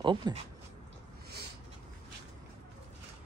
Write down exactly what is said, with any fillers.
Open it.